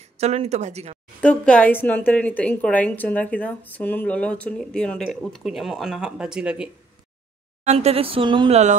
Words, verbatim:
चलो नितो भाजी गा तो गाइस नंतरे नितो इन कड़ाई चंदा किदा सुनुम ललो हचुनी दियो नोडे उतकुኝ अमो अना भाजी लगे नंतरे सुनुम ललो